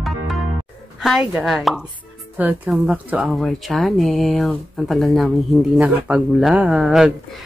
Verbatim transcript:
Hi guys! Welcome back to our channel. Ang tagal namin hindi nakapag-vlog.